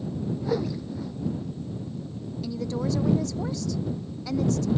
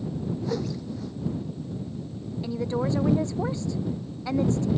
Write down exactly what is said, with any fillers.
Any of the doors or windows forced? And it's